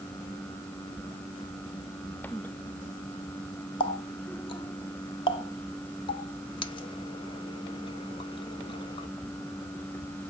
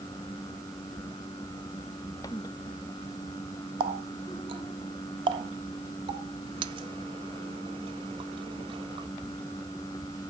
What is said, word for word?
(no speech)